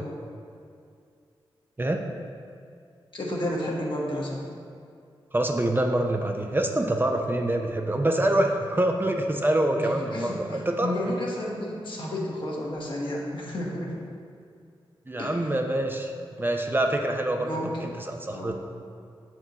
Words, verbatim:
ايه. افرض هي بتحبني بجد مثلا. خلاص ابقى جبناها المره اللي بعديها يا اسطى. انت تعرف منين ان هي بتحبك؟ بساله اقول لك اساله هو كمان بالمره، ما انت تعرف بقول لك منين. اسال ابنة صاحبتي وخلاص اقول لها اسال يعني. يا عم ماشي ماشي، لا فكره حلوه برضه، انت ممكن ممكن. تسال صاحبتك.